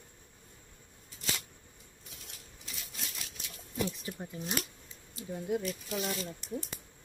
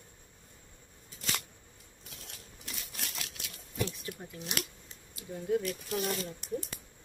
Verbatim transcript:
Next பார்த்தீங்கன்னா இது வந்து ரெட் கலரில் இருக்குது.